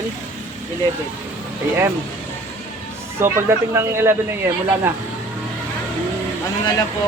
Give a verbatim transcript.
eleven A M So pagdating ng eleven A M wala na. Hmm, ano na lang po,